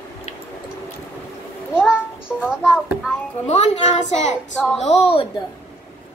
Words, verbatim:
Come on, assets, load.